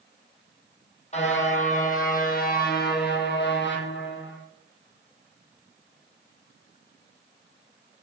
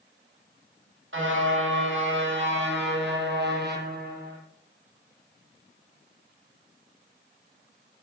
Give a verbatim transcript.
(no speech)